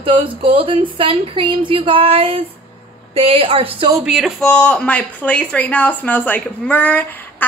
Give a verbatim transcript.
Those golden sun creams, you guys, they are so beautiful. My place right now smells like myrrh.